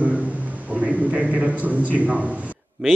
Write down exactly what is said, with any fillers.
我们应该给他尊敬啊。